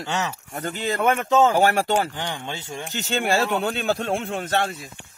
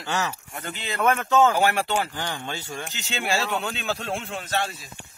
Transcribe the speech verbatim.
Ah, adagi hawai maton. Hawai maton. Ah, mari sure. Si semi ada tongdon di mathul om suang sa gi.